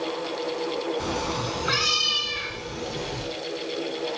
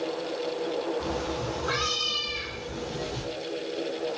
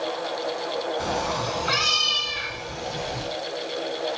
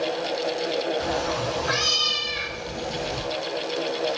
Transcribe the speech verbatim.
(no speech)